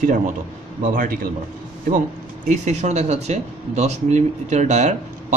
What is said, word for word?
থিটার মতো বা ভার্টিক্যাল বার। এবং এই সেকশনে দেখা যাচ্ছে দশ মিলিমিটার ডায়ার